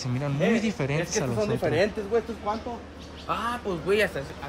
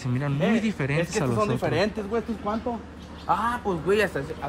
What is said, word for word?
Se miran muy eh, diferentes es que a los otros. Son diferentes, güey. ¿Estos cuánto? Ah, pues, güey, hasta...